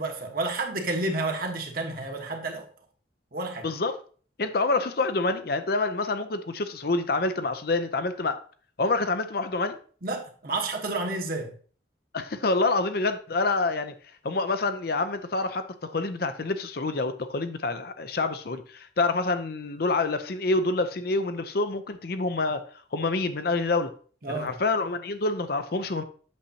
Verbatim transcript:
واقفه، ولا حد كلمها ولا حد شتمها ولا حد قال ولا حاجه. بالظبط. انت عمرك شفت واحد روماني؟ يعني انت دايما مثلا ممكن تكون شفت سعودي اتعاملت مع سوداني اتعاملت مع، عمرك اتعاملت مع واحد روماني؟ لا ما اعرفش حتى دول عاملين ازاي. والله العظيم بجد انا يعني هم مثلا يا عم انت تعرف حتى التقاليد بتاعت اللبس السعودي او التقاليد بتاع الشعب السعودي، تعرف مثلا دول لابسين ايه ودول لابسين ايه، ومن لبسهم ممكن تجيب هم هم مين من اي دوله. يعني اه عارفين العمانيين دول ما تعرفهمش هم